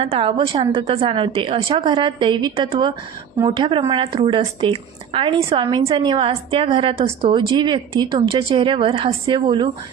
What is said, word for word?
व शांतता जाणवते। अशा घरात दैवी तत्व मोठ्या प्रमाणात रूढ असते आणि स्वामींचा निवास त्या घरात असतो। जी व्यक्ती तुमच्या चेहऱ्यावर हास्य बोलू